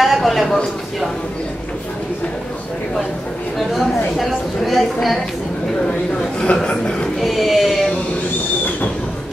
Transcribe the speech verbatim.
Con la corrupción. Bueno, perdón, ya los voy a distraer. Eh,